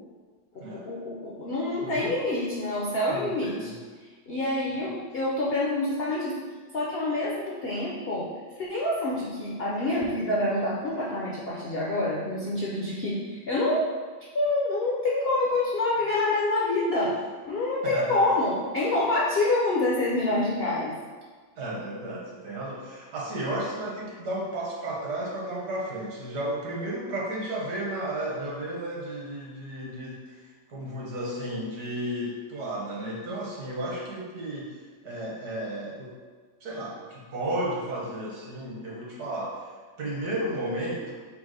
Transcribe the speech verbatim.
Não não tem limite, né, o céu é o Não tem. limite. E aí eu eu tô pensando justamente isso. Só que ao mesmo tempo, você tem noção de que a minha vida vai mudar completamente a partir de agora? No sentido de que eu não tipo, não não tem como eu continuar vivendo a mesma vida. Não tem como. É incompatível com dezesseis milhões de reais. É verdade, você tem razão. Assim, eu acho que você vai ter que dar um passo para trás para dar um para frente. Você já, o primeiro para frente já veio na, já veio, né, de, de, de, de- como vou dizer assim, de toada, né? Então, assim, eu acho que o que, é, é, o, sei lá, o que pode fazer assim, eu vou te falar. Primeiro momento